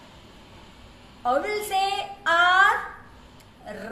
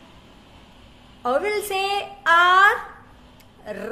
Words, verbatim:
Or we'll say R,